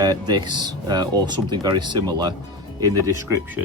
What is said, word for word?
uh, this uh, or something very similar in the description.